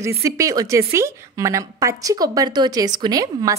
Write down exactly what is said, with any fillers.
recipe వచ్చేసి మనం పచ్చి కొబ్బరితో చేసుకునే